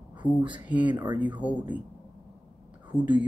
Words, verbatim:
Whose hand are you holding? Who do you